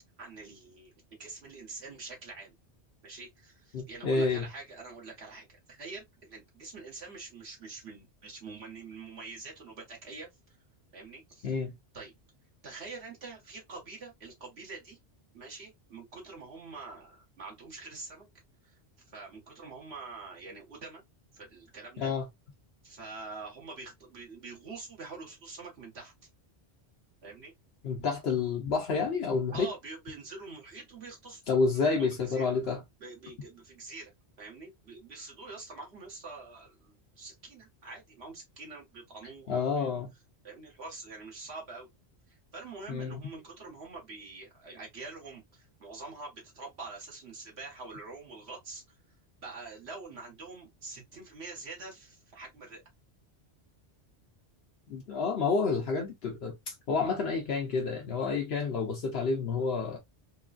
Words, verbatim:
عن ال- جسم الانسان بشكل عام. ماشي. يعني اقول لك على ايه. حاجه، انا اقول لك على حاجه، تخيل ان جسم الانسان مش مش مش من مش ممن- من مميزاته انه بيتكيف. فاهمني؟ مم. طيب، تخيل انت في قبيله، القبيله دي ماشي، من كتر ما هم ما عندهمش غير السمك، فمن كتر ما هم يعني قدماء في الكلام ده، اه. فهم بيخط... بي- بيغوصوا، بيحاولوا يصطادوا السمك من تحت. فاهمني؟ من تحت البحر يعني او اه، المحيط؟ بي- بينزلوا المحيط وبيغطسوا. طب وازاي بيحطوه في بيسيطروا جزيره، عليه تحت؟ بي- بي- في جزيره. فاهمني؟ بي- بيصطادوه يا اسطى، معاهم يا اسطى سكينه عادي، معاهم سكينه بيطعنوه بي... اه. فاهمني؟ الحوار يعني مش صعب قوي. فالمهم ان هم مم. من كتر ما هم بي... اجيالهم معظمها بتتربى على اساس ان السباحه والعوم والغطس، بقى لو ان عندهم ستين في المية زياده في حجم الرئه. اه، ما هو الحاجات دي بتبقى، هو عامة أي كائن كده يعني، هو أي كائن لو بصيت عليه إن هو